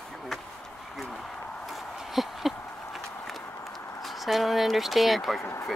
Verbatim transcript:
I don't understand. See if I can